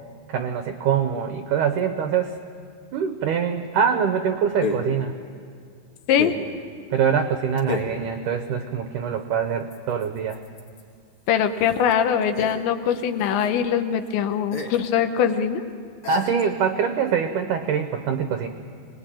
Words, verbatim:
carne no sé cómo y cosas así. Entonces, mmm, pre... Ah, nos metió un curso de sí. cocina. ¿Sí? ¿Sí? Pero era cocina navideña, entonces no es como que uno lo pueda hacer todos los días. Pero qué raro, ella no cocinaba y los metió a un curso de cocina. Ah, sí, pues creo que se dio cuenta de que era importante cocinar.